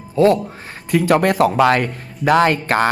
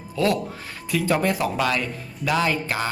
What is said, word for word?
โอ้ทิ้งจอมเบ้สองใบได้การ์ด